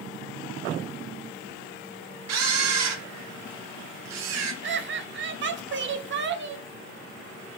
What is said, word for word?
That's pretty funny.